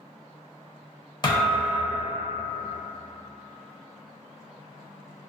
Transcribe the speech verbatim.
(no speech)